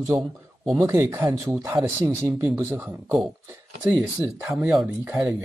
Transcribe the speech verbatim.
中，我们可以看出他的信心并不是很够，这也是他们要离开的原因。